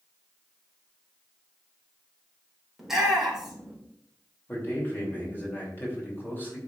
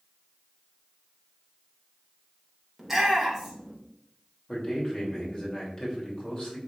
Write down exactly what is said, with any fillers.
For daydreaming is an activity closely